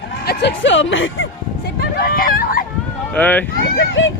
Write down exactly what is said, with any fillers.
At sugsum. Say bye-bye. Hey.